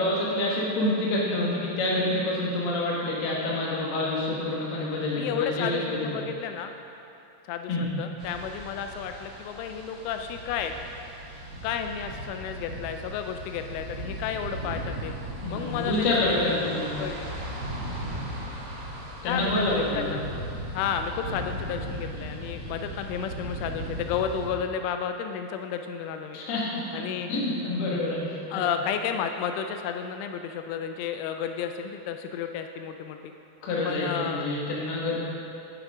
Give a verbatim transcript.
आयुष्यातली अशी कोणती घटना होती, की त्या घटनेपासून तुम्हाला वाटलं, की आता माझं बाबा आयुष्य पूर्णपणे बदललंय मी किंवा एवढे साधू बदललंच संत पाहिजे? बघितले ना, साधू हं, संत, हं. त्यामध्ये मला असं वाटलं, की बाबा ही लोकं अशी काय आहेत? काय ह्यांनी असा संन्यास घेतलाय, सगळ्या गोष्टी घेतल्यात आणि हे काय एवढं पाळतात ते? मग मला विचार त्यांच्याकडे करायला लागले तुम्हाला. बघितलं. हां, त्यांना मला बघितलं ना. हां, मी खूप साधूंचे दर्शन घेतलंय आणि म्हणतात ना फेमस, फेमस साधूंचे ते गवत उगवलेले बाबा होते ना, त्यांचं पण दर्शन घेऊन आलो मी. आणि बरोबर अ, आहे. काही-काही महा महत्त्वाच्या साधूंना नाही भेटू शकलो. त्यांची अ, गर्दी असते ना तिथं सिक्युरिटी असते मोठी-मोठी. खरंच पण आहे की अ म्हणजे त्यांना जर